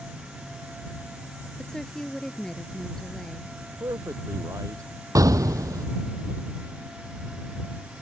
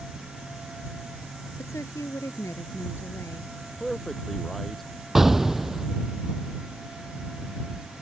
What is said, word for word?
But Sophia would admit of no delay. Perfectly right.